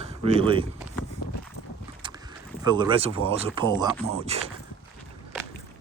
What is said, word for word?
really fill the reservoirs up all that much.